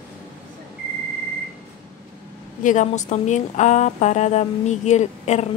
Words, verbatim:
Llegamos también a Parada Miguel Hernández.